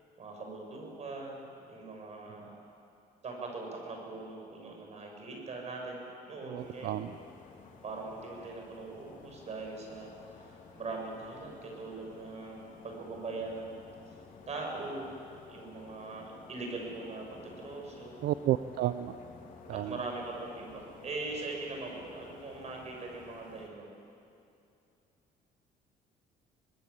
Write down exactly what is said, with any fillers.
mga kabundukan, yung mga sangkatutak na puno-puno na nakikita natin noon, Oo, ngayon tama. parang unti-unti na po nauubos dahil sa maraming dahilan katulad ng pagpapabaya ng tao, yung mga illegal po na pagdodroso Oo, tama, at tama. marami pa pong iba. Eh, sa inyo naman po, ano pong nakikita niyong mga dahilan?